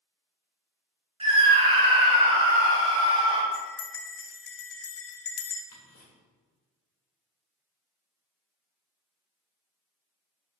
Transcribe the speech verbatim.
(no speech)